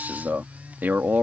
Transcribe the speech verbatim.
though. They are all